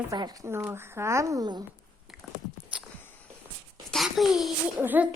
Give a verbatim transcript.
вверх ногами. В тебе вже